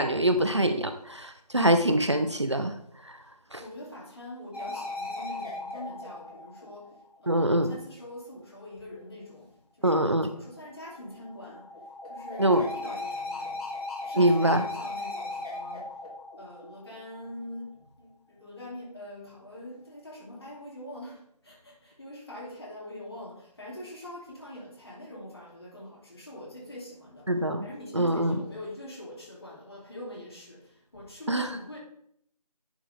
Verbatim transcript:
感觉又不太一样，就还挺神奇的。我觉得法餐我比较喜欢这方面人真的叫，比如说，嗯嗯，三嗯。四十欧、四五十欧一个人那种，就嗯是怎么说嗯。算是家庭餐馆，就是它是那种地道一点的那种，上明白。面有像那种什么，呃，鹅肝鹅肝面，呃，烤呃，这个叫什么？哎，我已经忘了，因为是法语菜单，我有点忘了。反正就是稍微平常一点的菜，那种我反而觉得更好吃，是我最最喜欢的。是的，反正米其林推荐我嗯嗯。没有一个是我吃得惯的，我的朋友们也是，我吃过的很贵